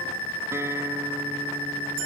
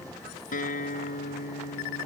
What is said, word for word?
(no speech)